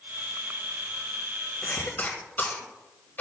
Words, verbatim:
(no speech)